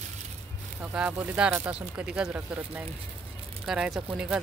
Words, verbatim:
हो का, बोली दारात असून कधी गजरा करत नाही मी. करायचा कुणी गजरा